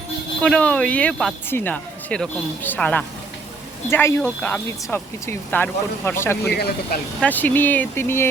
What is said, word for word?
কোনো ইয়ে পাচ্ছি না সেরকম সাড়া। যাই হোক, আমি সব কিছুই তার উপর ভরসা করি। তা তিনি তিনি